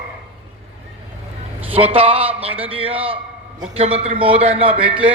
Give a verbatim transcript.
स्वतः माननीय मुख्यमंत्री महोदयांना भेटले,